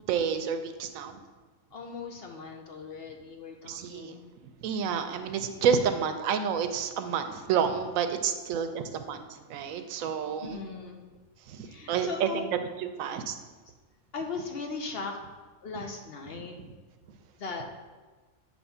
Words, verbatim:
days or weeks now. Almost a month already. We're See, talking. yeah, I mean, it's just a month. I know it's a month long, but it's still just a month, right? So Mm. I, I think So that's too fast. I was really shocked last night that